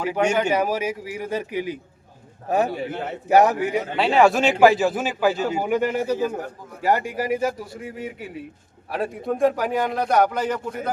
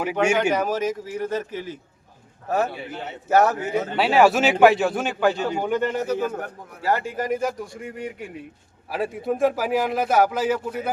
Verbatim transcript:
डॅमवर एक विहीर जर केली त्या विहीर नाही नाही अजून एक पाहिजे अजून एक पाहिजे बोलू देण्याचं त्या ठिकाणी जर दुसरी विहीर केली आणि तिथून जर पाणी आणलं तर आपला या कुठे